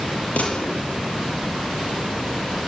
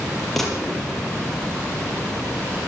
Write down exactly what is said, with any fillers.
(no speech)